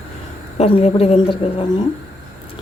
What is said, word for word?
பாருங்கள் எப்படி வெந்திருக்குறாங்க.